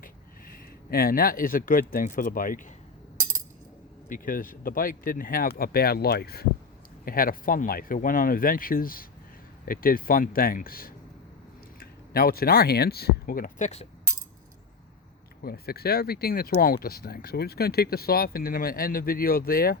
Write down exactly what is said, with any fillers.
And that is a good thing for the bike, because the bike didn't have a bad life. It had a fun life. It went on adventures. It did fun things. Now it's in our hands. We're going to fix it. We're going to fix everything that's wrong with this thing. So we're just going to take this off, and then I'm going to end the video there.